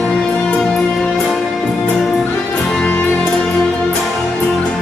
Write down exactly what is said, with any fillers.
(no speech)